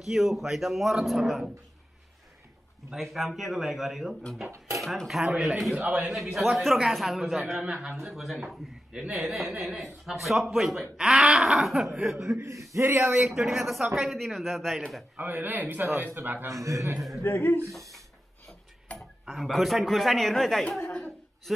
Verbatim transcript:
के हो खोइ त मर छ त भाइ काम के को लागि गरेको खान खानकै लागि अब हेर्ने विषय कत्रो घाँस हाल्नु छ ग्राममा हाल्नु चाहिँ खोज्छ नि हेर्ने हेर्ने हेर्ने हेर्ने सबै आ फेरि अब एकचोटीमा त सकाइले दिनुहुन्छ त अहिले त अब हेर्ने विषय यस्तो भाका हुन्छ हेर्ने खुर्सानी खुर्सानी हेर्नु है दाइ